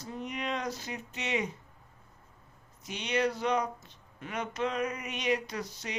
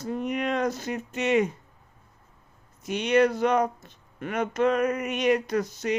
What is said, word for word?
City. See you up. No, but yet to see.